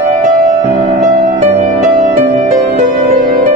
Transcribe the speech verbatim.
(no speech)